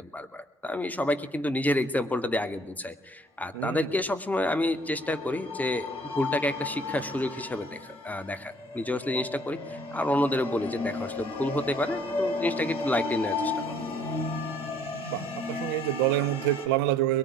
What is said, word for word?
বারবার। তো আমি সবাইকে কিন্তু নিজের এক্সাম্পলটা দিয়ে আগে বুঝাই। আর তাদেরকে হুম। সবসময় আমি চেষ্টা করি যে ভুলটাকে একটা শিক্ষার সুযোগ হিসেবে দেখা আ দেখার। নিজেও আসলে জিনিসটা করি। আর অন্যদেরও বলি যে, "দেখো আসলে ভুল হতে পারে। তো জিনিসটাকে একটু লাইটলি নেওয়ার চেষ্টা করো।" বাহ! আপনার সঙ্গে এই যে দলের মধ্যে খোলামেলা যোগাযোগ